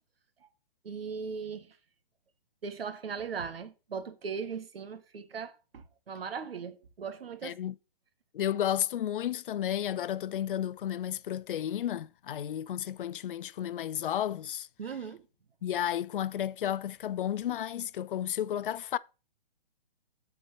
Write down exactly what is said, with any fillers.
E deixo ela finalizar, né? Boto o queijo em cima, fica uma maravilha. Gosto muito É, assim. eu gosto muito também. Agora eu tô tentando comer mais proteína, aí, consequentemente, comer mais ovos. Uhum. E aí, com a crepioca fica bom demais, que eu consigo colocar